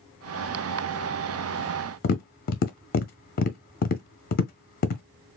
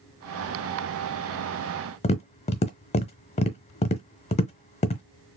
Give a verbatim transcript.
(no speech)